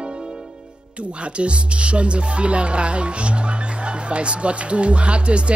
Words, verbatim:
Du hattest schon so viel erreicht. Weiß Gott, du hattest